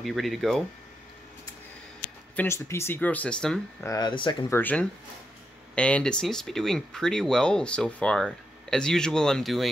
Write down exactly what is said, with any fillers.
be ready to go. Finished the P C Grow system, uh, the second version, and it seems to be doing pretty well so far. As usual, I'm doing